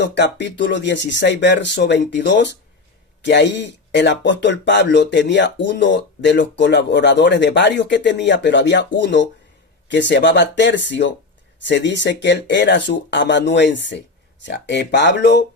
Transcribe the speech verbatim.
capítulo dieciséis, verso veintidós, que ahí el apóstol Pablo tenía uno de los colaboradores, de varios que tenía, pero había uno que se llamaba Tercio. Se dice que él era su amanuense. O sea, eh, Pablo